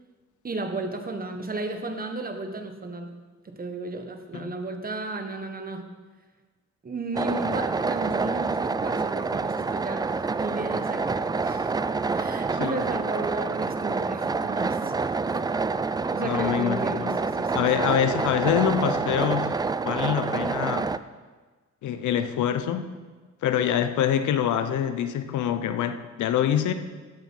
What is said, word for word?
y la vuelta fue andando. O sea, la ida fue andando, la vuelta no fue andando. ¿Qué te digo yo? La, la, la vuelta, no, no, no, no. Ni un A veces, a veces, a veces los paseos valen la pena eh, el esfuerzo, pero ya después de que lo haces dices como que, bueno, ya lo hice,